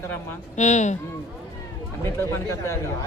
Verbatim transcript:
అన్నిట్లో పనికి వస్తాయి.